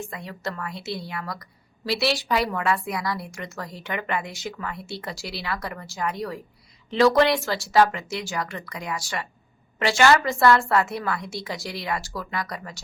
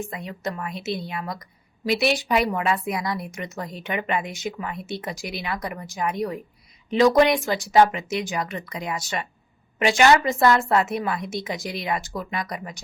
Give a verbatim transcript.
સંયુક્ત માહિતી નિયામક મિતેશભાઈ મોડાસિયાના નેતૃત્વ હેઠળ પ્રાદેશિક માહિતી કચેરીના કર્મચારીઓએ લોકોને સ્વચ્છતા પ્રત્યે જાગૃત કર્યા છે. પ્રચાર પ્રસાર સાથે માહિતી કચેરી રાજકોટના કર્મચારી